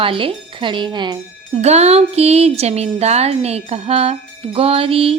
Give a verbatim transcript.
वाले खड़े हैं। गांव के जमींदार ने कहा, गौरी